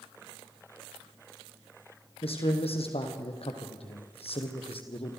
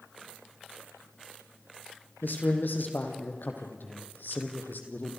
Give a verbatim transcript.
Mister and Missus Butler comforted him, sitting with his little